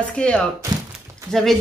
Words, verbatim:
Parce que euh, j'avais